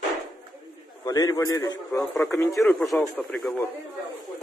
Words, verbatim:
Валерий Валерьевич, прокомментируй, пожалуйста, приговор.